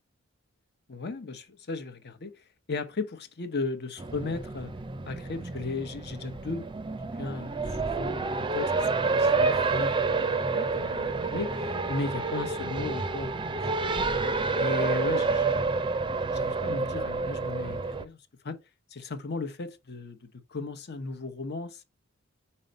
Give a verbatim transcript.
Ouais, bah, je ça, je vais regarder et après pour ce qui est de de se remettre, heu, à créer parce que les j'ai j'ai déjà deux bouquins, heu, suivants en tête qui sont quasiment finis dont dont on a été un peu parlé, mais il y a pas un seul mot encore en français et ouais, j'ai j'ai j'arrive pas à me dire: «Allez là, je me mets à écrire». Parce que enfin, c'est simplement le fait de de de commencer un nouveau roman, c